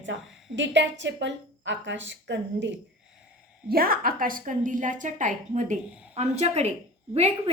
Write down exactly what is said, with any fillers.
डिटॅचेबल आकाश कंदील. या आकाश कंदिलाच्या टाईपमध्ये आमच्याकडे वेगवेगळे